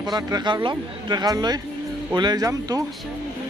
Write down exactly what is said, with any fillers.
পৰা ট্ৰেকাৰ ল'ম ট্ৰেকাৰ লৈ ওলাই যাম তো